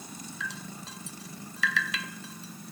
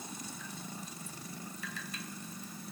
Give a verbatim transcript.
(no speech)